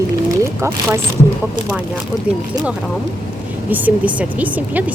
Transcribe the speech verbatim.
Кавказькі пакування один кілограм, вісімдесят вісім п'ятдесят.